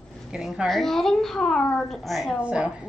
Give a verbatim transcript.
Getting hard? Getting hard. All right, so, so